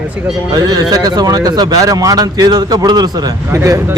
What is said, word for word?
ऐसा कसं म्हणा कसं ಬೇರೆ ಮಾಡಂತ ಹೇಳಿದಕ್ಕೆ ಬಿಡುದಿಲ್ಲ ಸರ್.